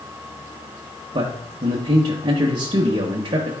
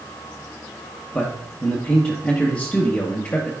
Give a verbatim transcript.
But when the painter entered his studio in trepid